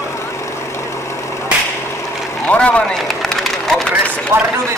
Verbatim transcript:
Moravany, okres Pardubice.